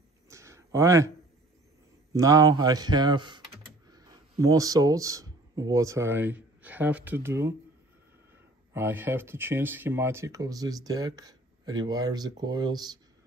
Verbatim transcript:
Alright, now I have more thoughts what I have to do. I have to change schematic of this deck, rewire the coils,